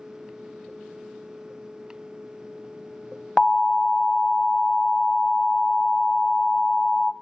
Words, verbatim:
(no speech)